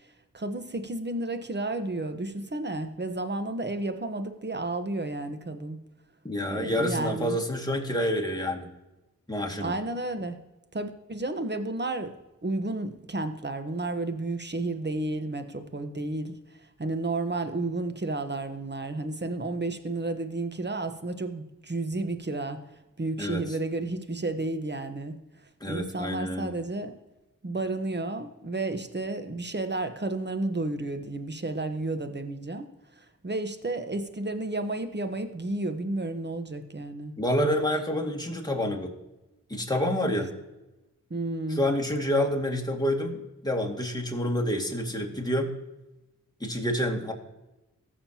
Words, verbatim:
Kadın sekiz bin lira kira ödüyor. Düşünsene. Ve zamanında ev yapamadık diye ağlıyor yani kadın. Ya yarısından Yani fazlasını şu an kiraya veriyor yani maaşının. aynen öyle. Tabii canım, ve bunlar uygun kentler. Bunlar böyle büyük şehir değil, metropol değil. Hani normal uygun kiralar bunlar. Hani senin on beş bin lira dediğin kira aslında çok cüzi bir kira. Büyük Evet. şehirlere göre hiçbir şey değil yani. Evet, İnsanlar aynen öyle. sadece barınıyor ve işte bir şeyler karınlarını doyuruyor diyeyim. Bir şeyler yiyor da demeyeceğim. Ve işte eskilerini yamayıp yamayıp giyiyor. Bilmiyorum ne olacak yani. Vallahi benim ayakkabının üçüncü tabanı bu. İç taban var ya. Şu an Hmm. üçüncüyü aldım, ben işte koydum. Devam. Dışı hiç umurumda değil. Silip silip gidiyor. İçi geçen